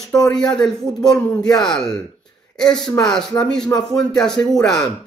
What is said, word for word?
historia del fútbol mundial. Es más, la misma fuente asegura